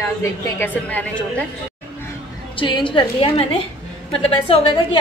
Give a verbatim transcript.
आज देखते हैं कैसे मैनेज होता है। चेंज कर लिया है मैंने, मतलब ऐसा हो गया था कि